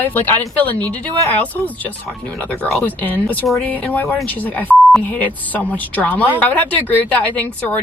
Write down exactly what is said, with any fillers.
Like, I didn't feel the need to do it. I also was just talking to another girl who's in a sorority in Whitewater, and she's like, I f***ing hate it. It's so much drama. I would have to agree with that. I think sorority